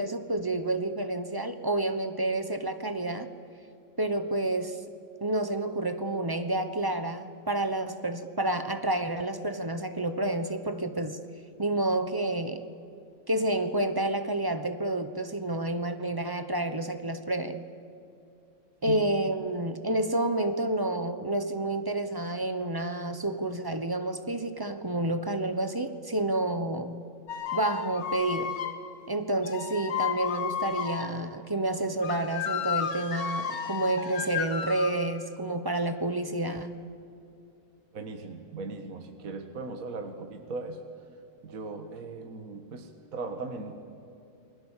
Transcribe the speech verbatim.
Eso pues yo digo el diferencial, obviamente debe ser la calidad, pero pues no se me ocurre como una idea clara para las perso- para atraer a las personas a que lo prueben, sí, porque pues ni modo que, que se den cuenta de la calidad del producto si no hay manera de atraerlos a que las prueben. Eh, en este momento no, no estoy muy interesada en una sucursal, digamos, física, como un local o algo así, sino bajo pedido. Entonces sí, también me gustaría que me asesoraras en todo el tema como de crecer en redes, como para la publicidad. Buenísimo, buenísimo. Si quieres podemos hablar un poquito de eso. Yo, eh, pues, trabajo también